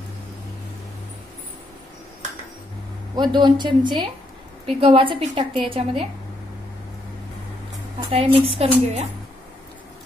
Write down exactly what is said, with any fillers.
व दोन चमचे गव्हाचं पीठ टाकते याच्यामध्ये. आता हे मिक्स करून घेऊया.